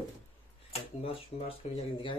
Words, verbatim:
Marsch, Marsch, komm ich ja